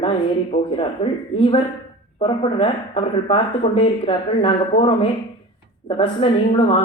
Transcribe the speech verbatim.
ஏறி போகிறார்கள். இவர் புறப்படுறார். அவர்கள் பார்த்து கொண்டே இருக்கிறார்கள். நாங்கள் போகிறோமே, இந்த பஸ்ஸில் நீங்களும் வாங்க